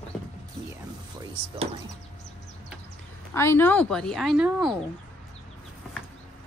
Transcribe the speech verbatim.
Yeah, before you spill my... I know, buddy, I know.